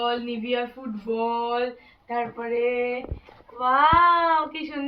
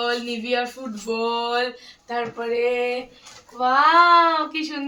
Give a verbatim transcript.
নিভিয়ার football, তারপরে wow কি সুন্দর